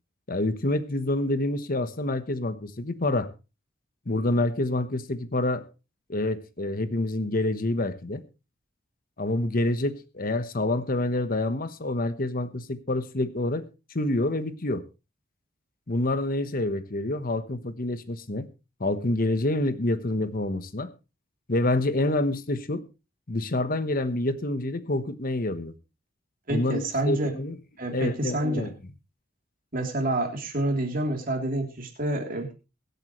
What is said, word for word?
Yani hükümet cüzdanı dediğimiz şey aslında Merkez Bankası'ndaki para. Burada Merkez Bankası'ndaki para, evet, e, hepimizin geleceği belki de. Ama bu gelecek eğer sağlam temellere dayanmazsa o Merkez Bankası'ndaki para sürekli olarak çürüyor ve bitiyor. Bunlar da neye sebebiyet veriyor? Halkın fakirleşmesine, halkın geleceğe yönelik bir yatırım yapamamasına ve bence en önemlisi de şu, dışarıdan gelen bir yatırımcıyı da korkutmaya yarıyor. Bunların Peki sence e, evet, peki evet, sence mesela şunu diyeceğim, mesela dedin ki işte e,